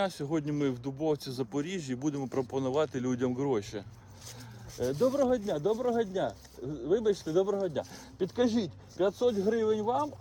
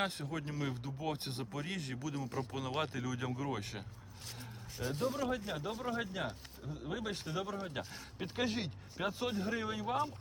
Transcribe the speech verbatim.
Сьогодні ми в Дубовці, Запоріжжі, будемо пропонувати людям гроші. Доброго дня, доброго дня. Вибачте, доброго дня. Підкажіть, п'ятсот гривень вам?